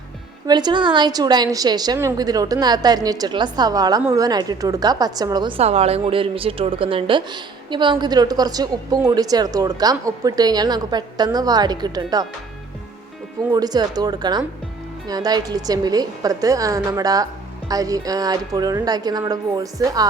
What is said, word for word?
വെളിച്ചെണ്ണ നന്നായി ചൂടായതിനു ശേഷം നമുക്ക് ഇതിലോട്ട് നേരത്തെ അരിഞ്ഞു വെച്ചിട്ടുള്ള സവാള മുഴുവനായിട്ട് ഇട്ട് കൊടുക്കുക. പച്ചമുളകും സവാളയും കൂടി ഒരുമിച്ച് ഇട്ട് കൊടുക്കുന്നുണ്ട്. ഇപ്പോൾ നമുക്ക് ഇതിലോട്ട് കുറച്ച് ഉപ്പും കൂടി ചേർത്ത് കൊടുക്കാം. ഉപ്പിട്ട് കഴിഞ്ഞാൽ നമുക്ക് പെട്ടെന്ന് വാടി കിട്ടും കേട്ടോ. ഉപ്പും കൂടി ചേർത്ത് കൊടുക്കണം. ഞാൻ ഇഡ്ഡലി ചെമ്പിൽ ഇപ്പുറത്ത് നമ്മുടെ അരി അരിപ്പൊടി കൊണ്ട് ഉണ്ടാക്കിയ നമ്മുടെ ബോൾസ്